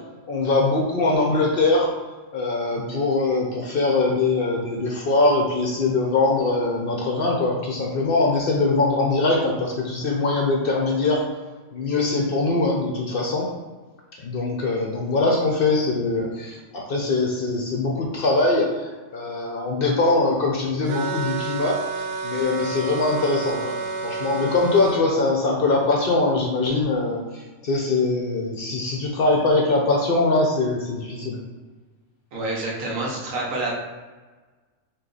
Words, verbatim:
On va beaucoup en Angleterre euh, pour, euh, pour faire des, euh, des, des foires et puis essayer de vendre euh, notre vin, quoi. Tout simplement, on essaie de le vendre en direct hein, parce que tu sais, moyen d'intermédiaire, mieux c'est pour nous hein, de toute façon. Donc, euh, donc voilà ce qu'on fait. C'est- Après, c'est c'est- c'est beaucoup de travail. Euh, on dépend, euh, comme je te disais, beaucoup du climat, mais, euh, mais c'est vraiment intéressant, quoi. Franchement, mais comme toi, tu vois, c'est un c'est un peu la passion, hein, j'imagine. euh, tu sais, c'est- si, si tu travailles pas avec la passion, là, c'est c'est difficile. Ouais, exactement. Si tu travailles pas la